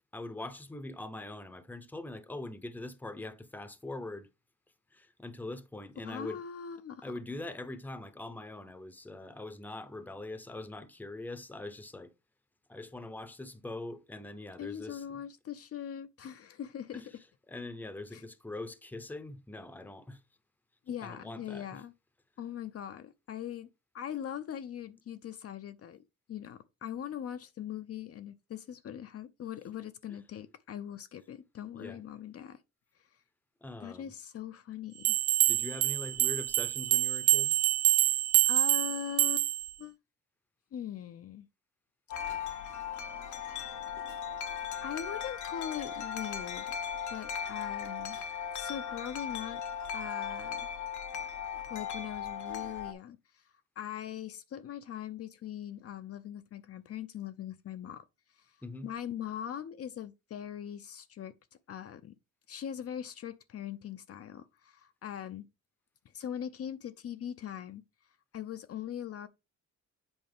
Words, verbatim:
I would watch this movie on my own, and my parents told me, like, oh, when you get to this part, you have to fast forward until this point. And wow. I would I would do that every time, like, on my own. I was uh, I was not rebellious. I was not curious. I was just like, I just want to watch this boat, and then, yeah, there's this... I just want to watch the ship. And then, yeah, there's, like, this gross kissing. No, I don't... Yeah, I don't want yeah, that. Yeah. Oh, my God. I I love that you you decided that, you know, I want to watch the movie, and if this is what it has, what what it's going to take, I will skip it. Don't worry, yeah. Mom and Dad. Um, that is so funny. Did you have any, like, weird obsessions when you were a kid? Uh... Hmm... I wouldn't call it weird, but um, so growing up, uh, like when I was really young, I split my time between um, living with my grandparents and living with my mom. Mm-hmm. My mom is a very strict, um, she has a very strict parenting style. Um, so when it came to T V time, I was only allowed